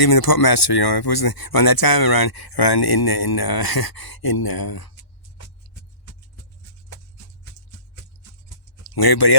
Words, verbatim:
Even the pump master, you know, it was around that time, around around in in uh, in uh, when everybody else